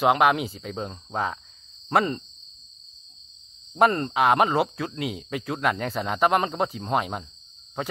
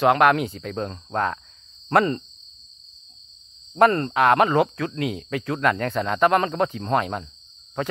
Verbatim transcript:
สองบามีสิไปเบิ่งว่ามันมันอ่ามันลบจุดนี้ไปจุดนั้นอย่างสนะแต่ว่ามันก็บ่ถิ่มห้อยมัน